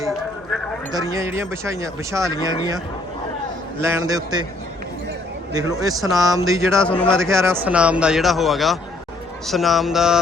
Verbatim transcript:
ਦਰੀਆਂ ਜਿਹੜੀਆਂ ਵਿਛਾਈਆਂ ਵਿਛਾ ਲਈਆਂ ਗਈਆਂ ਲੈਣ ਦੇ ਉੱਤੇ। ਦੇਖ ਲਓ ਇਹ ਸਨਾਮ ਦੀ ਜਿਹੜਾ ਤੁਹਾਨੂੰ ਮੈਂ ਦਿਖਾ ਰਿਹਾ, ਸਨਾਮ ਦਾ ਜਿਹੜਾ ਉਹ ਹੈਗਾ, ਸਨਾਮ ਦਾ